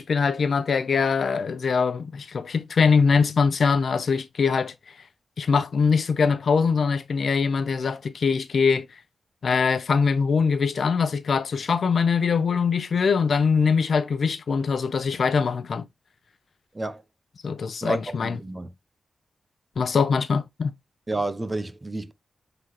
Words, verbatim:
Ich bin halt jemand, der gerne sehr, ich glaube, Hit-Training nennt man es ja. Ne? Also ich gehe halt, ich mache nicht so gerne Pausen, sondern ich bin eher jemand, der sagt, okay, ich gehe, äh, fange mit einem hohen Gewicht an, was ich gerade so schaffe, meine Wiederholung, die ich will, und dann nehme ich halt Gewicht runter, sodass ich weitermachen kann. Ja. So, das ist eigentlich mein. Machst du auch manchmal? Ja, ja, so wenn ich, wie ich